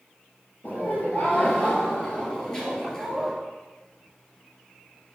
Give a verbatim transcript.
(no speech)